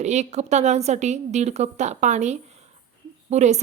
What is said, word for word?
तर एक कप तांदळांसाठी दीड कप ता पाणी पुरेसं